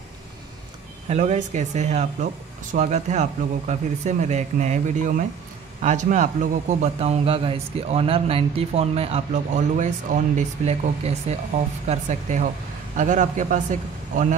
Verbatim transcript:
Hello guys, कैसे हैं आप लोग। स्वागत है आप लोगों का फिर से मेरे एक नए वीडियो में। आज मैं आप लोगों को बताऊंगा गाइस कि ऑनर नाइंटी फ़ोन में आप लोग ऑलवेज ऑन डिस्प्ले को कैसे ऑफ कर सकते हो। अगर आपके पास एक ऑनर